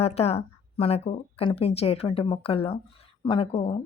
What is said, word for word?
తర్వాత మనకు కనిపించేటువంటి మొక్కల్లో మనకు